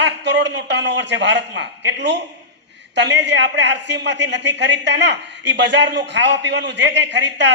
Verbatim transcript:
લાખ કરોડનું ટર્નઓવર છે ભારતમાં. કેટલું? તમે જે આપણે આરસીએમમાંથી નથી ખરીદતા ને, એ બજારનું ખાવા પીવાનું જે કંઈ ખરીદતા